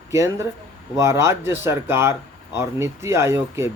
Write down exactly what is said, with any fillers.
केंद्र व राज्य सरकार और नीति आयोग के